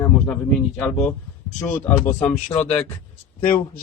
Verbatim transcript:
Można wymienić albo przód, albo sam środek, tył.